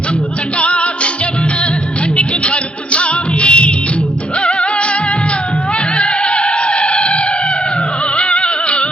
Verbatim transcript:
தண்டா செஞ்சவன கண்டிக்கு கருப்பு சாமி.